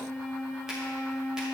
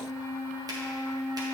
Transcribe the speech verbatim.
(no speech)